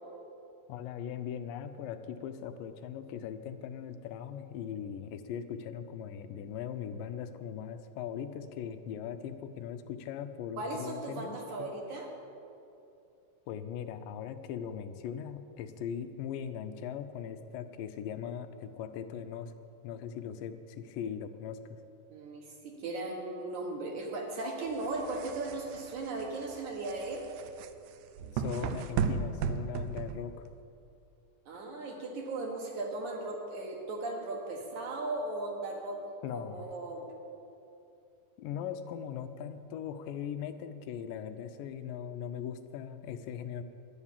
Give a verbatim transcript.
Hola, bien, bien, nada, por aquí pues aprovechando que salí temprano del trabajo y estoy escuchando como de, de nuevo mis bandas como más favoritas que llevaba tiempo que no escuchaba por ¿Cuáles son otros tus bandas temas. favoritas? Pues mira, ahora que lo menciona, estoy muy enganchado con esta que se llama El Cuarteto de Nos. No sé si lo sé, si, si lo conozcas. Ni siquiera un nombre. El cua- ¿Sabes qué? No, el Cuarteto de Nos me suena. ¿De qué nacionalidad es? Son argentinos, son una banda de rock. Ah, ¿y qué tipo de música toman rock, eh, tocan rock pesado o onda rock No. como... No es como no tanto heavy metal, que la verdad ese no, no me gusta ese género.